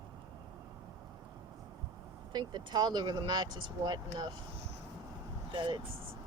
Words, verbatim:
I think the tile over the mats is wet enough that it's